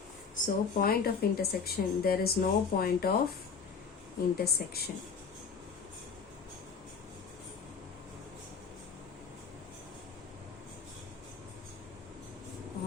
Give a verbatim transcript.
So point of intersection, there is no point of intersection.